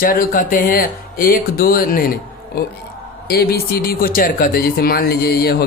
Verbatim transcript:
चर कहते हैं एक दो नहीं नहीं ए बी सी डी को चर कहते हैं। जैसे मान लीजिए ये हो